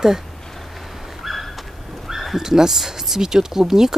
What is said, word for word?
Тут у нас цветет клубника.